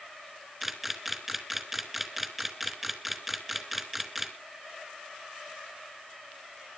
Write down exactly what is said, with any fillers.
(no speech)